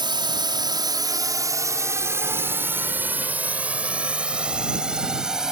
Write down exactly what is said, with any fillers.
(no speech)